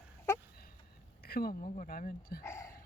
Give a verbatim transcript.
그만 먹어 라면 좀.